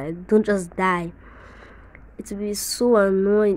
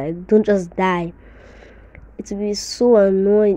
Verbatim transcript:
Don't just die. It will be so annoying.